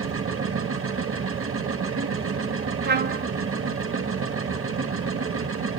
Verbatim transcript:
(no speech)